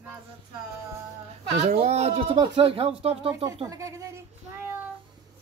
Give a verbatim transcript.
Mazel tov. Just about to say, help, stop, stop, stop, stop.